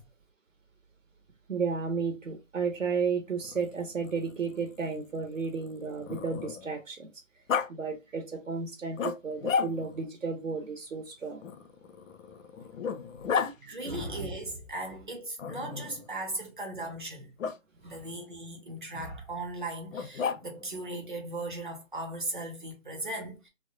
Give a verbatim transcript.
Yeah, me too. I try to set aside dedicated time for reading uh, without distractions, but it's a constant effort. The pull of digital world is so strong. It really is, and it's not just passive consumption. The way we interact online, the curated version of ourselves we present,